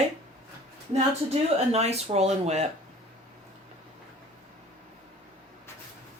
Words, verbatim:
Now to do a nice roll and whip,